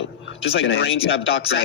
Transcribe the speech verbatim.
Just like brains have doxycycline.